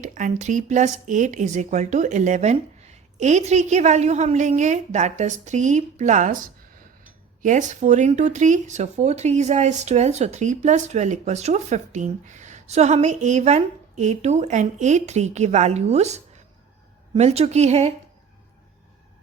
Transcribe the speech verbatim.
and three plus eight is equal to eleven. A three की value हम लेंगे, that is three plus, yes, four into three, so four threes is twelve, so three plus twelve equals to fifteen. So हमें A one, A two and A three की values मिल चुकी है.